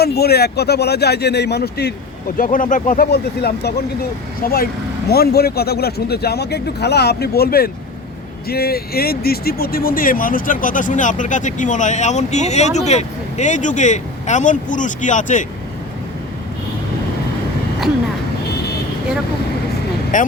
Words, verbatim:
ভরে এক কথা বলা যায় যে এই মানুষটির যখন আমরা কথা বলতেছিলাম তখন কিন্তু সবাই মন ভরে কথাগুলো শুনতেছে। আমাকে একটু খালা আপনি বলবেন যে এই দৃষ্টি প্রতিবন্ধী এই মানুষটার কথা শুনে আপনার কাছে কি মনে হয়? এমনকি এই যুগে এই যুগে এমন পুরুষ কি আছে? না, এরকম পুরুষ নেই।